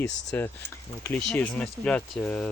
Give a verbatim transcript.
Це кліщі ж не сплять